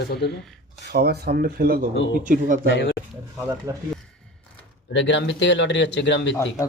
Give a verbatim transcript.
সবার সামনে ফেলে দেবো, কিচ্ছু ঢোকাতে হবে না। সাদা প্লাস্টিক, এটা গ্রাম ভিত্তিক লটারি হচ্ছে, গ্রাম ভিত্তিক।